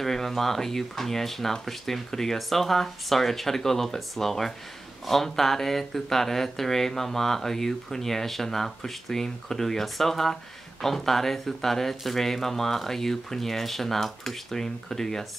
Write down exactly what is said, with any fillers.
Vraiment ayu punyaj na pushtim kuriya soha. Sorry, I try to go a little bit slower. Om tare tu tare tere mama ayu punyaj na pushtim kuriya soha. Om tare tu tare tere mama ayu punyaj na pushtim kuriya